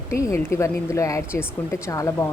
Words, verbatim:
Healthy one ఇందులో add చేసుకుంటే చాలా బాగుంటుంది.